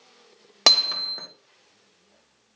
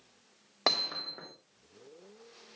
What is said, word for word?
(no speech)